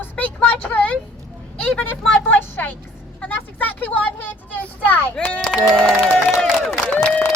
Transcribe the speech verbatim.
Speak my truth, even if my voice shakes. And that's exactly what I'm here to do today. Yeah.